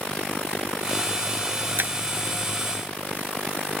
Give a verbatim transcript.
(no speech)